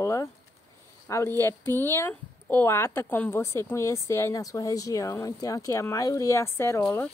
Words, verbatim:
Ali é pinha ou ata, como você conhecer aí na sua região. Então aqui a maioria é acerola.